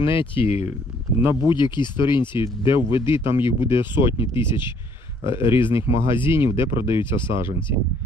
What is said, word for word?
В інтернеті, на будь-якій сторінці, де введи, там їх буде сотні тисяч різних магазинів, де продаються саджанці.